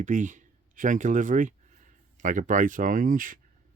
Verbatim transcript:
Baby Schenker livery, like a bright orange.